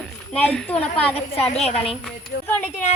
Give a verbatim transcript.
നിലത്തൂണപ്പോൾ ആകെ ചടി ഏതാണ് കൊണ്ടിട്ട് ഞാൻ